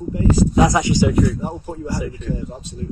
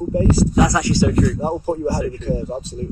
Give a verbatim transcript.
Based. That's actually so true. That will put you ahead so of the curve, absolutely.